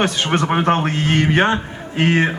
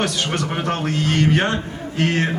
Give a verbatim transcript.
Щоб ви запам'ятали її ім'я і